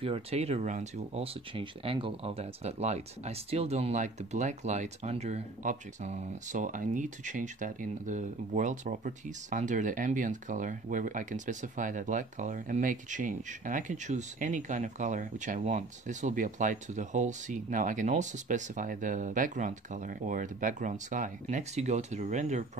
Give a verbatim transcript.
if you rotate it around, you will also change the angle of that, that light. I still don't like the black light under objects, uh, so I need to change that in the world properties under the ambient color, where I can specify that black color and make a change. And I can choose any kind of color which I want. This will be applied to the whole scene. Now I can also specify the background color or the background sky. Next you go to the render